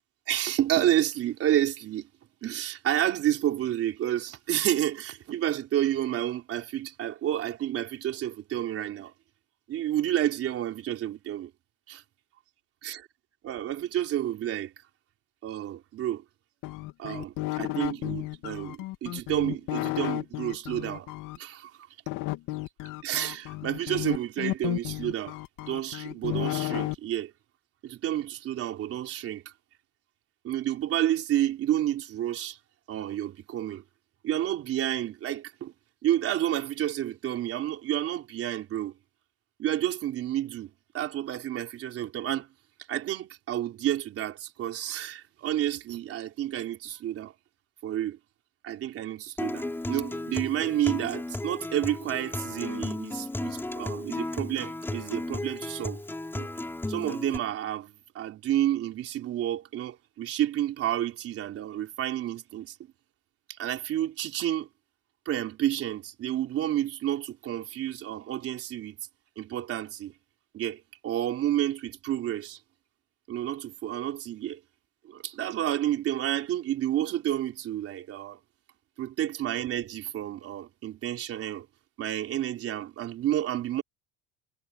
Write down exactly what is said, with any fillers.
honestly, honestly, I asked this purposely because if I should tell you my own, my future, I, what I think my future self would tell me right now, you, would you like to hear what my future self would tell me? Uh, my future self would be like, uh, bro, um, I think you, um, it should tell me, it should tell me, bro, slow down. My future self will try to tell me slow down, don't shrink, but don't shrink. Yeah, it will tell me to slow down, but don't shrink. You know, they will probably say you don't need to rush uh, your becoming. You are not behind. Like you, that's what my future self will tell me. I'm not. You are not behind, bro. You are just in the middle. That's what I feel my future self will tell me. And I think I would dare to that because honestly, I think I need to slow down for real. I think I need to slow down. You know, they remind me that not every quiet season is is, uh, is a problem. Is a problem to solve. Some of them are have, are doing invisible work. You know, reshaping priorities and uh, refining instincts. And I feel teaching prayer and patience. They would want me to, not to confuse um, urgency with importance. Yeah, or movement with progress. You know, not to uh, not to yeah. That's what I think it tell me. And I think it will also tell me to like uh, protect my energy from um, intention and my energy and, and more and be more